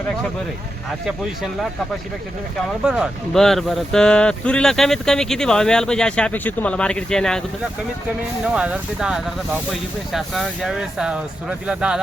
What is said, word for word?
पेक्षा बरं आजच्या पोझिशनला कपाशीपेक्षा आम्हाला बरं वाटतं. बरं बरं तर तुरीला कमीत कमी किती भाव मिळाला पाहिजे अशी अपेक्षा तुम्हाला मार्केटच्या? कमीत कमी नऊ हजार ते दहा हजारचा भाव पाहिजे. पण शासनाने ज्यावेळेस सुरुवातीला दहा